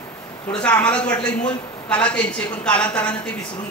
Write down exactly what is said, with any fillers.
थोडंसं आम्हालाच वाटलं मूल काला त्यांचे, पण कालांतराने ते विसरून